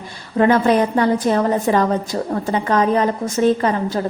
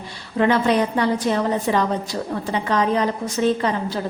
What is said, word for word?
రుణ ప్రయత్నాలు చేయవలసి రావచ్చు. నూతన కార్యాలకు శ్రీకారం చుడతారు.